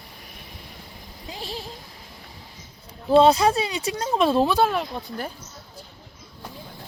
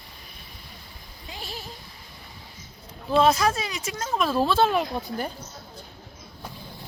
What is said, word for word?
와, 사진이 찍는 것보다 너무 잘 나올 것 같은데?